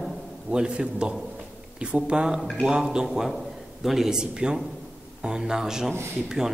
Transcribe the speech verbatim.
والفضة. Il ne faut pas boire donc quoi dans les récipients en argent et puis en